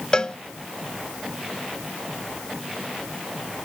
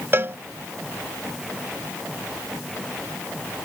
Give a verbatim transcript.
(no speech)